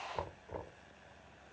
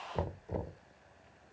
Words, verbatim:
(no speech)